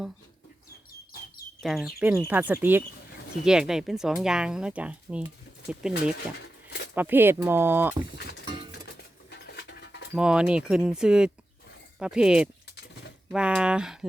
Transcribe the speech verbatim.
จะเป็นพลาสติกสีแยกได้เป็นสองอย่างเนาะจ้ะนี่เห็ดเป็นเหล็กจ้ะประเภทหมอหมอนี่ขึ้นซื้อประเภทว่า